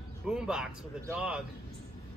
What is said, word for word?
boombox with a dog